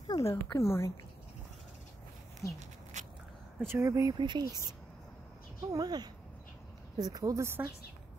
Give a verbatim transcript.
Hello, good morning. I'll show everybody your pretty face. Oh my. Is it cold this fast?